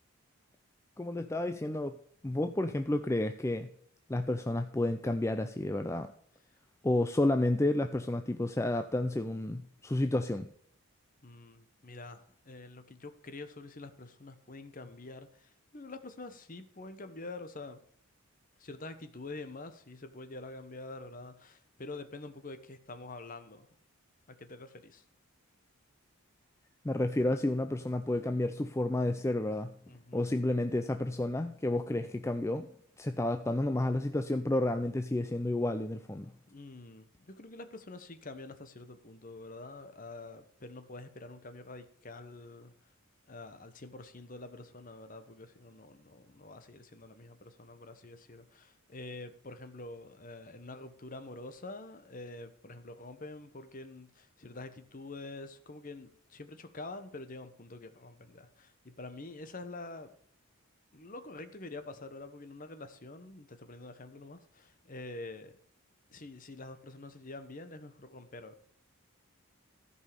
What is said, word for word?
Como te estaba diciendo, ¿vos, por ejemplo, crees que las personas pueden cambiar así de verdad? ¿O solamente las personas tipo se adaptan según su situación? Mm, mira, eh, lo que yo creo sobre si las personas pueden cambiar, yo creo que las personas sí pueden cambiar, o sea, ciertas actitudes y demás sí se puede llegar a cambiar, ¿verdad? Pero depende un poco de qué estamos hablando. ¿A qué te referís? Me refiero a si una persona puede cambiar su forma de ser, ¿verdad? Ujú. O simplemente esa persona que vos crees que cambió se está adaptando nomás a la situación, pero realmente sigue siendo igual en el fondo. Mm, yo creo que las personas sí cambian hasta cierto punto, ¿verdad? Ah, pero no puedes esperar un cambio radical ah, al cien por ciento de la persona, ¿verdad? Porque si no, no, no, no va a seguir siendo la misma persona, por así decirlo. Eh, por ejemplo, eh, en una ruptura amorosa, eh, por ejemplo, rompen porque en ciertas actitudes como que siempre chocaban, pero llega un punto que rompen ya. Y para mí esa es la lo correcto que debería pasar ahora, porque en una relación, te estoy poniendo un ejemplo nomás, eh, si, si las dos personas se llevan bien, es mejor romper.